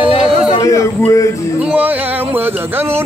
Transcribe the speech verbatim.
Nwa ya mgbede